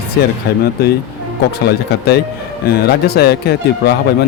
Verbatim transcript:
เสียร์ไข่มาตีกอกสลายจากเตะรัฐเจษแค่ตีปลาเข้าไปมัน